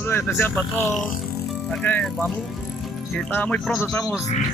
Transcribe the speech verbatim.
Especial para todos acá en Bambú, que estaba muy pronto, estamos